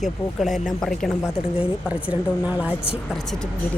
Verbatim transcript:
பூக்களை எல்லாம் பறிக்கணும் பார்த்துடுங்க. இனி பறிச்சு ரெண்டு நாள் ஆச்சு பறிச்சிட்டு வீடியோ